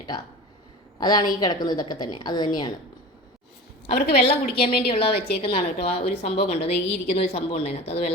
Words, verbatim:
കേട്ടോ. അതാണ് ഈ കിടക്കുന്നത്, ഇതൊക്കെ തന്നെ അത് തന്നെയാണ്. അവർക്ക് വെള്ളം കുടിക്കാൻ വേണ്ടിയുള്ള വെച്ചേക്കുന്നതാണ് കേട്ടോ. ആ ഒരു സംഭവം കണ്ടോ, അത് ഈ ഇരിക്കുന്ന ഒരു സംഭവം ഉണ്ട് അതിനകത്ത്, അത് വെള്ളം